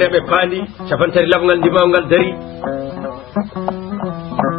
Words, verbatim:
be pandi capantari labngal dimawngal dari